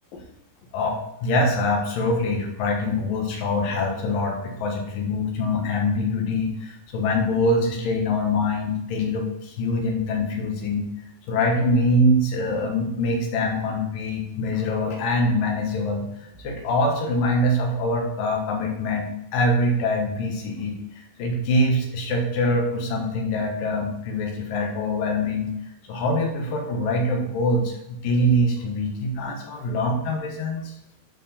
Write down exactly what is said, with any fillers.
Oh, yes, absolutely. Writing goals out helps a lot because it removes, you know, ambiguity. So when goals stay in our mind, they look huge and confusing. So writing means uh, m- makes them concrete, measurable, and manageable. So it also reminds us of our uh, commitment every time we see it. So it gives structure to something that um, previously felt overwhelming. So how do you prefer to write your goals? Daily list, weekly plans, or long-term visions?